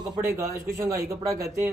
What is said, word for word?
कपड़े का, इसको शंघाई कपड़ा कहते हैं।